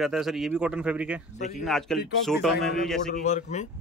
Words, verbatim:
जाता है सर। ये भी कॉटन फैब्रिक है, लेकिन आजकल सूटों में भी जैसे वर्क में